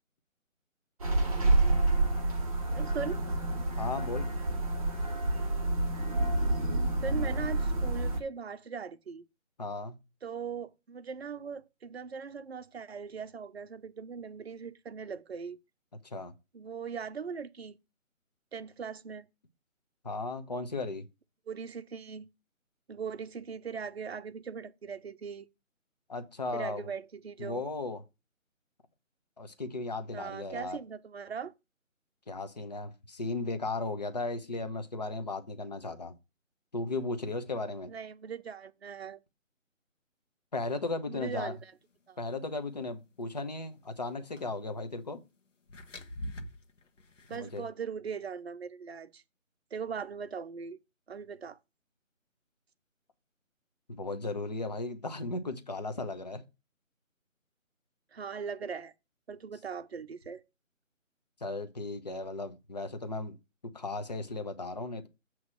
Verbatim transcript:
सुन। हाँ बोल। सुन, मैं ना आज स्कूल के बाहर से जा रही थी, हाँ। तो मुझे ना वो एकदम से ना सब नॉस्टैल्जिया सा हो गया, सब एकदम से मेमोरीज हिट करने लग गई। अच्छा। वो याद है वो लड़की, टेंथ क्लास में, हाँ कौन सी वाली? गोरी सी थी, गोरी सी थी, तेरे आगे आगे पीछे भटकती रहती थी, अच्छा। तेरे आगे बैठती थी जो। वो उसकी क्यों याद दिला रही हाँ, है क्या यार? सीन था तुम्हारा? क्या सीन है? सीन बेकार हो गया था इसलिए अब मैं उसके बारे में बात नहीं करना चाहता। तू क्यों पूछ रही है उसके बारे में? नहीं, मुझे जानना है। पहले तो कभी तूने मुझे जान जानना है, तू बता। पहले तो कभी तूने पूछा नहीं है, अचानक से क्या हो गया भाई तेरे को? बस मुझे बहुत जरूरी है जानना मेरे लिए आज। तेरे को बाद में बताऊंगी, अभी बता। बहुत जरूरी है भाई, दाल में कुछ काला सा लग रहा है। हाँ, लग रहा है, पर तू बता आप जल्दी से। चल ठीक है, मतलब वैसे तो मैं, तू खास है इसलिए बता रहा हूँ, नहीं तो